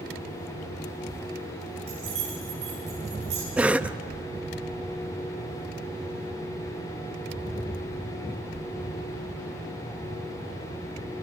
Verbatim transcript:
(no speech)